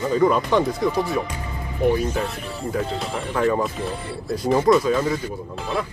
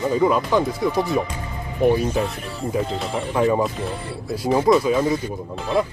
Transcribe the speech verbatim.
なんかいろいろあったんですけど、突如、引退する、引退というか、タイガーマスクを、新日本プロレスを辞めるっていうことになるのかな。